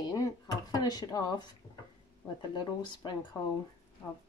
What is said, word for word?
I'll finish it off with a little sprinkle of